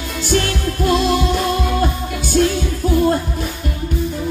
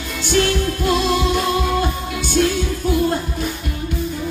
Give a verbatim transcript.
幸福，幸福。